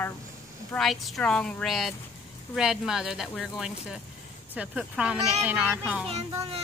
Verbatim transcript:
our bright, strong red red mother that we're going to, to put prominent in our home.